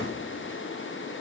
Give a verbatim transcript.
(no speech)